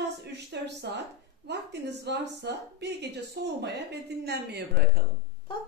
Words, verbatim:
Az üç dört saat vaktiniz varsa bir gece soğumaya ve dinlenmeye bırakalım.